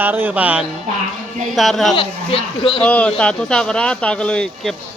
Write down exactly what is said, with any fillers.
ตาเรือบานตาทำเออตาทุสาวราตาก็เลยเก็บ